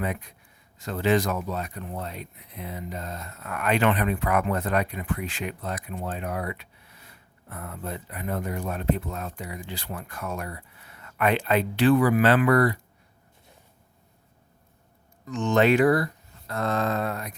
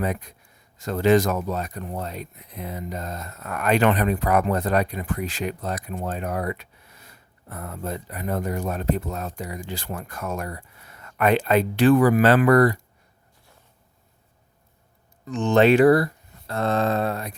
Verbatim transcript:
So it is all black and white, and uh, I don't have any problem with it. I can appreciate black and white art, uh, but I know there are a lot of people out there that just want color. I, I do remember later, uh, I,